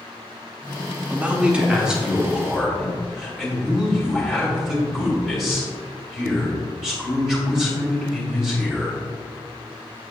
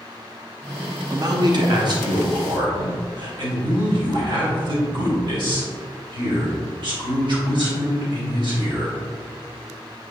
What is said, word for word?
Allow me to ask your pardon, and will you have the goodness? Here, Scrooge whispered in his ear,